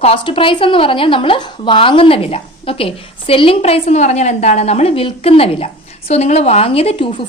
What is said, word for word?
Cost price എന്ന് പറഞ്ഞാൽ നമ്മൾ വാങ്ങുന്ന വില. ഓക്കെ, സെല്ലിംഗ് പ്രൈസ് എന്ന് പറഞ്ഞാൽ എന്താണ്? നമ്മൾ വിൽക്കുന്ന വില. സോ നിങ്ങൾ വാങ്ങിയത് ടു